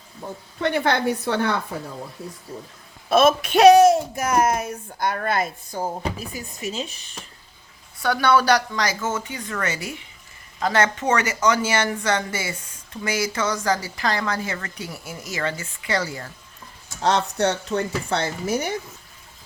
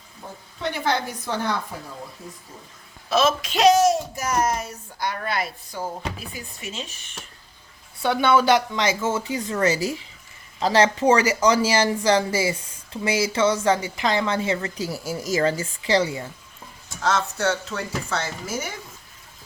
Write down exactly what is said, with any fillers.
About twenty-five minutes to one half an hour is good. Okay guys, all right, so this is finished. So now that my goat is ready, and I pour the onions and this tomatoes and the thyme and everything in here and the scallion after twenty-five minutes.